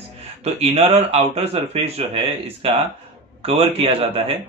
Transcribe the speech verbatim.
तो इनर और outer surface जो है इसका कवर किया जाता है